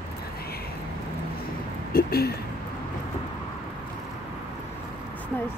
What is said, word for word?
It's nice.